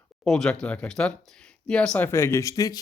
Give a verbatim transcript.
olacaktır arkadaşlar. Diğer sayfaya geçtik.